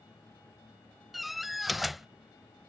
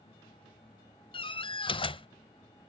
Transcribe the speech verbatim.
(no speech)